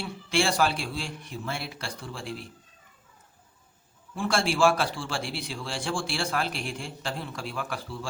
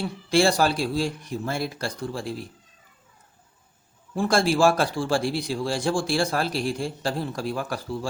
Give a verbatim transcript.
तेरह साल के हुए ही मैरिड कस्तूरबा देवी। उनका विवाह कस्तूरबा देवी से हो गया। जब वो तेरह साल के ही थे तभी उनका विवाह कस्तूरबा